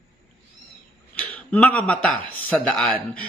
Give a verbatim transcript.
Mga mata sa daan.